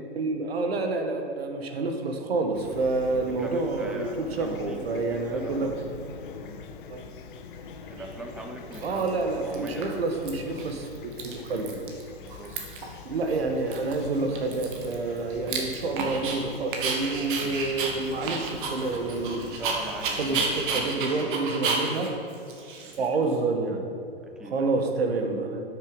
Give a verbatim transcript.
آه لا لا لا ده مش هنخلص خالص، فالموضوع طول شرحه، فيعني عايز اقول لك الافلام اتعملت اه لا لا مش هيخلص مش هيخلص بالمقارنة. لا يعني انا عايز اقول لك حاجه، آه، يعني ان شاء الله يكون لقاء جميل. معلش الصدق الدلوقتي مش هنعملها، فعذرا يعني خلاص تمام.